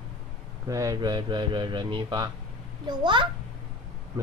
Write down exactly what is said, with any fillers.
瑞瑞瑞瑞瑞咪发。有啊。